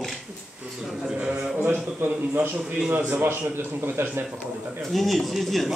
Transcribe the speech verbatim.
Олеже, тобто наша Україна за вашими підрахунками теж не проходить, так? Ні, ні, ні.